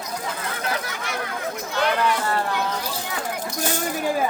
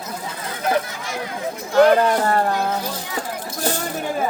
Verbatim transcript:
இப்படி